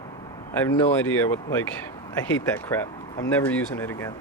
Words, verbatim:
I have no idea what, like, I hate that crap. I'm never using it again.